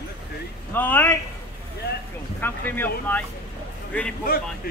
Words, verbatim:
Mike? Yeah. Come clean me off, mate. Really important, mate.